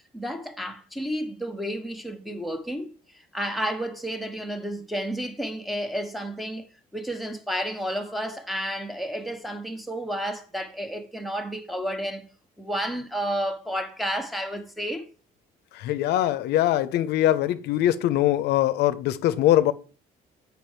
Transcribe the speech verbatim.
That's actually the way we should be working. I, I would say that, you know, this Gen Z thing i- is something which is inspiring all of us, and it is something so vast that it, it cannot be covered in one uh, podcast, I would say. Yeah, yeah. I think we are very curious to know uh, or discuss more about.